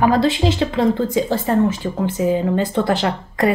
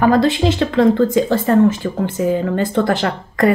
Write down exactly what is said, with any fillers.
Am adus și niște plântuțe, astea nu știu cum se numesc, tot așa